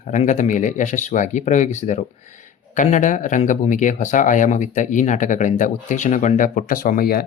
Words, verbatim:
ರಂಗದ ಮೇಲೆ ಯಶಸ್ವಿಯಾಗಿ ಪ್ರಯೋಗಿಸಿದರು. ಕನ್ನಡ ರಂಗಭೂಮಿಗೆ ಹೊಸ ಆಯಾಮವಿತ್ತ ಈ ನಾಟಕಗಳಿಂದ ಉತ್ತೇಜನಗೊಂಡ ಪುಟ್ಟಸ್ವಾಮಯ್ಯ